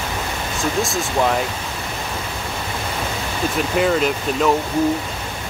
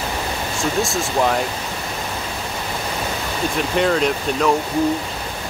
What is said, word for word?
So this is why it's imperative to know who